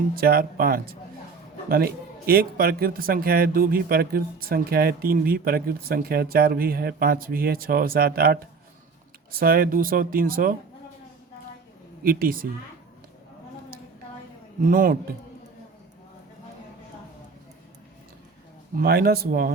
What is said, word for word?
तीन चार पाँच, माने एक प्रकृत संख्या है, दो भी प्रकृत संख्या है, तीन भी प्रकृत संख्या है, चार भी है, पाँच भी है, छः सात आठ, सौ दो सौ तीन सौ E T C. Note minus one